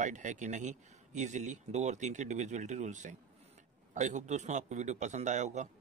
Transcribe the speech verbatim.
Satisfied है कि नहीं इजीली दो और तीन की डिविजिबिलिटी रूल से। आई होप दोस्तों आपको वीडियो पसंद आया होगा।